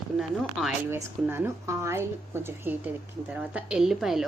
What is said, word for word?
వేసుకున్నాను, ఆయిల్ వేసుకున్నాను. ఆయిల్ కొంచెం హీట్ ఎక్కిన తర్వాత ఎల్లిపాయలు